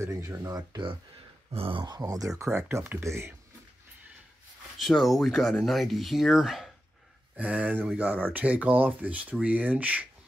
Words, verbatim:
fittings are not uh, uh, all they're cracked up to be. So we've got a ninety here, and then we got our takeoff is three inch.